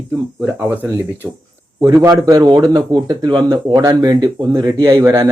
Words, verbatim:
എനിക്കും ഒരു അവസരം ലഭിച്ചു. ഒരുപാട് പേർ ഓടുന്ന കൂട്ടത്തിൽ വന്ന് ഓടാൻ വേണ്ടി ഒന്ന് റെഡിയായി വരാൻ